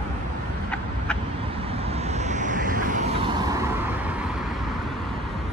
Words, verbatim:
(no speech)